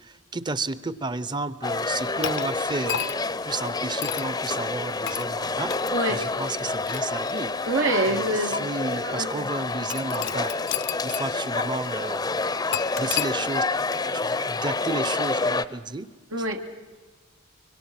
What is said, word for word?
quitte à ce que, par exemple, ce que l'on va faire puisse empêcher que l'on puisse avoir un deuxième mandat, ouais. je pense que c'est bien servi. Ouais, euh, si, parce qu'on veut un deuxième mandat, il faut absolument euh, laisser les choses, gâter les choses, comme on peut dire. Ouais.